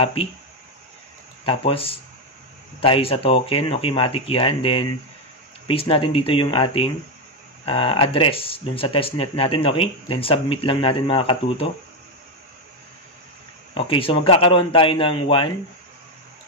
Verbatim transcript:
copy. Tapos, tayo sa token. Okay, matik yan. Then, paste natin dito yung ating uh, address dun sa testnet natin. Okay? Then, submit lang natin mga katuto. Okay, so magkakaroon tayo ng one